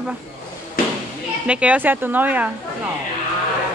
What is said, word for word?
¿De que yo sea tu novia? No.